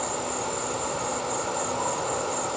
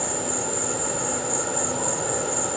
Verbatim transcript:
(no speech)